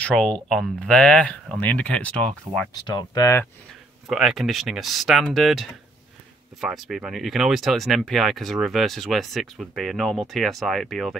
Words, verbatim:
control on there, on the indicator stalk, the wiper stalk there. We've got air conditioning as standard, the five speed manual. You can always tell it's an M P I because the reverse is where six would be. A normal T S I it'd be over